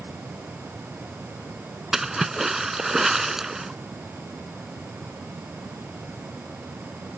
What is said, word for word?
(no speech)